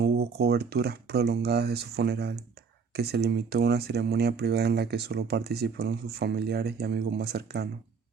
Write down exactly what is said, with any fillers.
No hubo coberturas prolongadas de su funeral, que se limitó a una ceremonia privada en la que solo participaron sus familiares y amigos más cercanos.